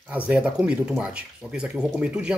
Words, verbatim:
azeda a comida, o tomate. Só que esse aqui eu vou comer tudinho